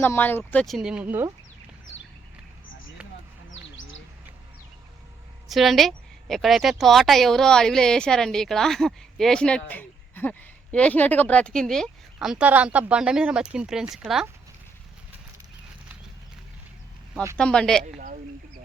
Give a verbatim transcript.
అమ్మా అని ఉరుకుతొచ్చింది ముందు. చూడండి ఎక్కడైతే తోట ఎవరో అడవిలో వేసారండి, ఇక్కడ వేసినట్టు వేసినట్టుగా బ్రతికింది. అంతా అంతా బండ మీద బతికింది ఫ్రెండ్స్. ఇక్కడ మొత్తం బండే.